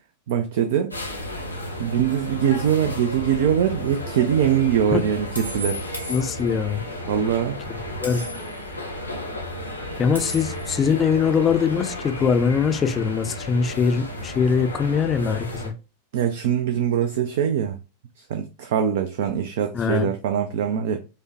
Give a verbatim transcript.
Bahçede gündüz bir geziyorlar, gece geliyorlar ve kedi yemi yiyorlar yani kediler. Nasıl ya? Vallahi Ben... Ya ama siz sizin evin oralarda nasıl kirpi var? Ben ona şaşırdım. Nasıl şimdi şehir şehire yakın bir yer ya merkeze. ya şimdi bizim burası şey ya, sen tarla şu an inşaat Ha, şeyler falan filan var ya.